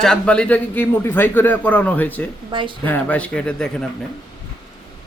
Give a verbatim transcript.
চাঁদ বালিটাকে কি মোটিফাই করে করানো হয়েছে, হ্যাঁ বাইশ ক্যারেটের দেখেন আপনি।